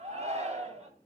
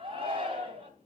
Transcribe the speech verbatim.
(no speech)